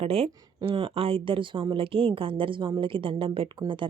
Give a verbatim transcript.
అక్కడే ఆ ఇద్దరు స్వాములకి ఇంకా అందరి స్వాములకి దండం పెట్టుకున్న తర్వాత